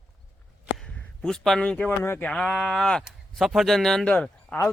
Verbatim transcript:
પુષ્પાનું કહેવાનું હોય કે આ સફરજનની અંદર